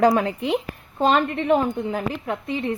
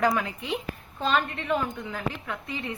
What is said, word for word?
ఇక్కడ మనకి క్వాంటిటీలో ఉంటుందండి. ప్రతి